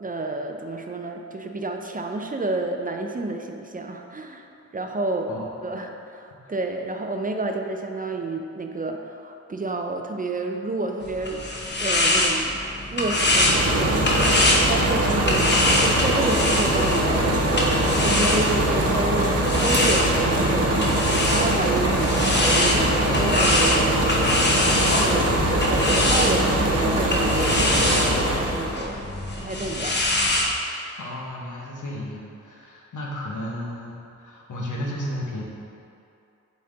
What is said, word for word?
呃，怎么说呢，就是比较强势的男性的形象。然后那个对，然后 Omega 就是相当于那个比较特别弱、特别呃那种弱势的那种，包括就是在这个世界观里面，就是这些都都有这种超凡的女性，都在这里面，不太重要。哦，原来是这样，那可能我觉得就是给